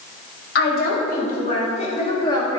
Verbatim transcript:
I don't think you are a fit little girl for